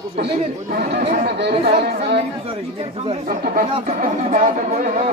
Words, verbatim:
नहीं नहीं